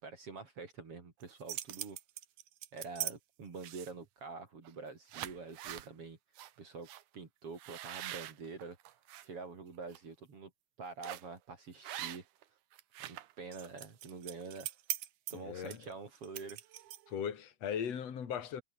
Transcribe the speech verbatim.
Parecia uma festa mesmo, o pessoal tudo era com bandeira no carro do Brasil, as ruas também, o pessoal pintou, colocava bandeira, chegava o jogo do Brasil, todo mundo parava pra assistir, pena, né, que não ganhou, né? Tomou um É, sete a um, fuleiro. foi. Aí não, não bastando